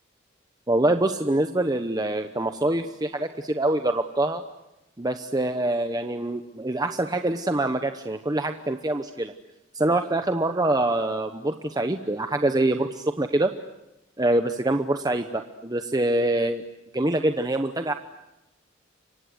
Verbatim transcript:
والله بُص بالنسبة لل كمصايف في حاجات كتير أوي جرّبتها، بس يعني م الأحسن حاجة لسه ما ما جاتش، يعني كل حاجة كان فيها مشكلة، بس أنا رُحت آخر مرّة بورتو سعيد، حاجة زي بورتو السخنة كده، آآ بس جنب بورسعيد بقى، بس جميلة جدًا، هي منتجع